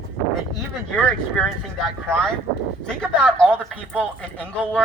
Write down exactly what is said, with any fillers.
and even you're experiencing that crime, think about all the people in Inglewood